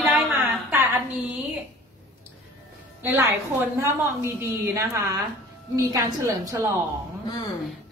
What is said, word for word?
ได้มาแต่อันนี้หลายๆคนถ้ามองดีๆนะคะมีการเฉลิมฉลอง